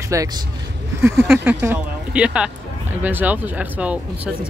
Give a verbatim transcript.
Flex. Ja, ik ben zelf dus echt wel ontzettend